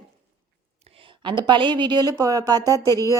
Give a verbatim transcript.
அந்த பழைய வீடியோவில் பார்த்தா தெரியும்.